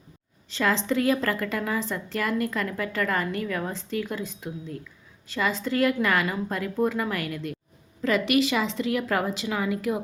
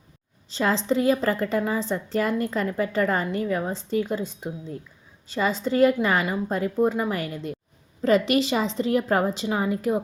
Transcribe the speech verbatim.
శాస్త్రీయ ప్రకటన సత్యాన్ని కనిపెట్టడాన్ని వ్యవస్థీకరిస్తుంది. శాస్త్రీయ జ్ఞానం పరిపూర్ణమైనది. ప్రతి శాస్త్రీయ ప్రవచనానికి ఒక